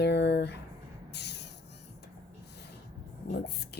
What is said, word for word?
let's